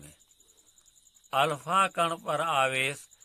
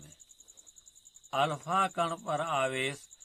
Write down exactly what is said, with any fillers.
alpha कण पर आवेश